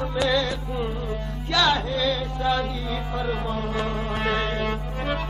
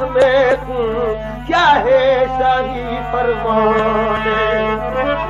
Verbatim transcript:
में क्या है शाही फरमाने।